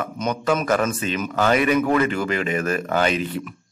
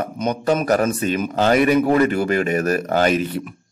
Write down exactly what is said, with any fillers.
മൊത്തം കറൻസിയും ആയിരം കോടി രൂപയുടേത് ആയിരിക്കും.